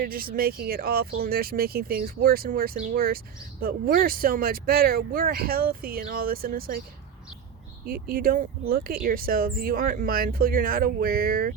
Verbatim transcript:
They're just making it awful, and they're just making things worse and worse and worse. But we're so much better. We're healthy and all this. And it's like, you, you don't look at yourselves. You aren't mindful. You're not aware.